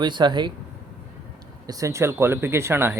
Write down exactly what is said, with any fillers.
वीस आहे. Essential qualification आहे.